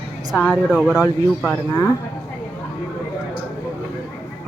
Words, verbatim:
சாரியோட overall view பாருங்கள்.